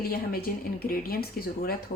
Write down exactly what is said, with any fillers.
लिए हमें जिन इंग्रेडिएंट्स की ज़रूरत हो